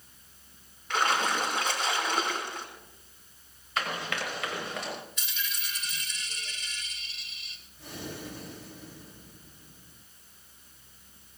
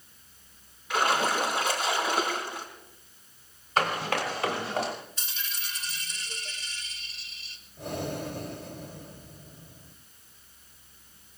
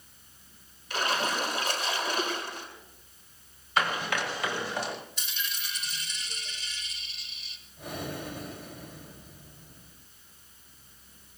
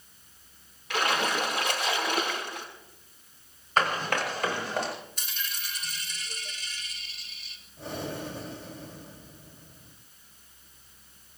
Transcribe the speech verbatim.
(no speech)